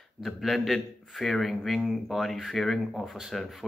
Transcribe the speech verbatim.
the blended fairing, wing body fairing of a seven